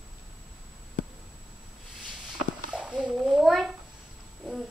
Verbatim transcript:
ขวด